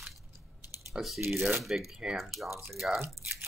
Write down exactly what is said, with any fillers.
I see you there, big Cam Johnson guy.